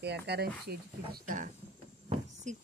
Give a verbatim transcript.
ter a garantia de que ele está